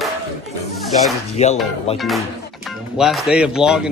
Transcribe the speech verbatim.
Guys, it's yellow like me. Last day of vlogging.